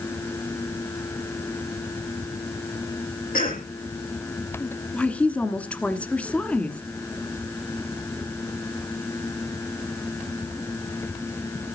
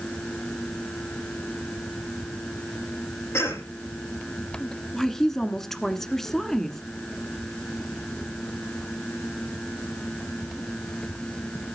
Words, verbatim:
Why, he's almost twice her size.